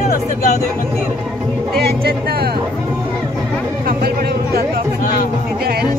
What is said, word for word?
गावदेवी मंदिर ते यांच्यात खंबालपाड्यावरून जातो आपण तिथे आहे